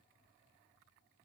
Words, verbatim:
(no speech)